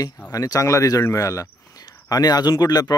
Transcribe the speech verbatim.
आणि चांगला रिझल्ट मिळाला. आणि अजून कुठल्या